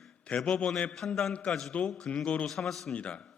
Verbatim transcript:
대법원의 판단까지도 근거로 삼았습니다.